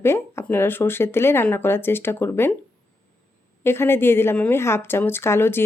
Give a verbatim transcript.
আপনারা সরষের তেলে রান্না করার চেষ্টা করবেন। এখানে দিয়ে দিলাম আমি হাফ চামচ কালো জিরা।